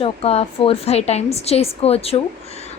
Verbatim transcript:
ఒక four five times చేసుకోవచ్చు.